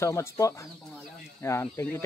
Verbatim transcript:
So much po. Yan, thank you.